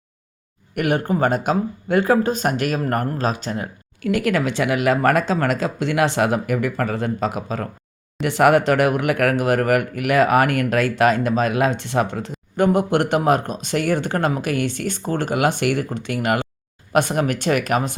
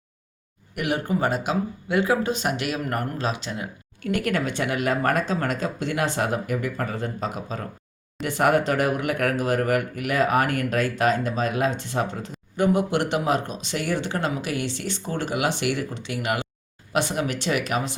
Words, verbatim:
எல்லோருக்கும் வணக்கம். Welcome to சஞ்சயம் நானும் விளாக் சேனல். இன்றைக்கி நம்ம சேனலில் மணக்க மணக்க புதினா சாதம் எப்படி பண்ணுறதுன்னு பார்க்க போகிறோம். இந்த சாதத்தோட உருளைக்கிழங்கு வறுவல் இல்லை ஆனியன் ரைத்தா இந்த மாதிரிலாம் வச்சு சாப்பிட்றதுக்கு ரொம்ப பொருத்தமாக இருக்கும். செய்கிறதுக்கு நமக்கு ஈஸி. ஸ்கூலுக்கெல்லாம் செய்து கொடுத்தீங்கனாலும் பசங்க மிச்சம் வைக்காமல்